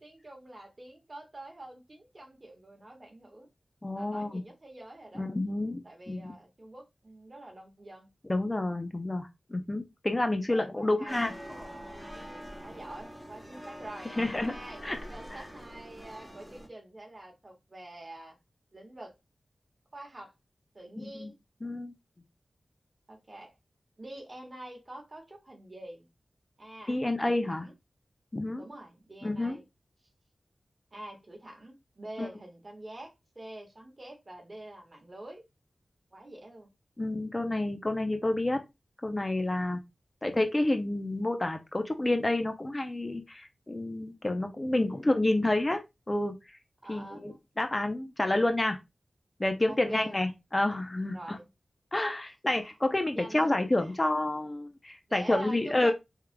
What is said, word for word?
Tiếng Trung là tiếng có tới hơn chín trăm triệu người nói bản ngữ, là nói Ồ. nhiều nhất thế giới rồi đó. Ừm hứm. Tại vì, à, Trung Quốc, ừm, rất là đông dân. Đúng rồi, đúng rồi. Ừm hứm. Tính ra mình suy luận cũng Quá đúng hay. ha. Quá giỏi, quá xuất sắc rồi. Câu hai, câu số hai, a, của chương trình sẽ là thuộc về, à, lĩnh vực khoa học tự nhiên. Ừm. Ô kê. D-N-A có cấu trúc hình gì? A. D-N-A Chuỗi hả? thẳng. Ừm hứm. Đúng rồi, Ừm D-N-A. hứm. A. Chuỗi thẳng, B. Ừm. Hình tam giác, C. Xoắn kép và D. là mạng lưới. Quá dễ luôn. Ừm, câu này câu này thì tôi biết. Câu này là tại thấy cái hình mô tả cấu trúc D-N-A nó cũng hay, ừm, kiểu, nó cũng mình cũng thường nhìn thấy á. Ừ, thì Ờ. đáp án trả lời luôn nha, để kiếm Ô tiền nhanh kê. này. Ờ. Rồi. Này, có khi mình phải trao Nhanh. giải thưởng cho giải Để, thưởng ơ, gì chúc ừ. mừng